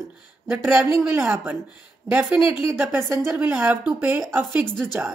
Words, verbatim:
the traveling will happen. Definitely the passenger will have to pay a fixed charge.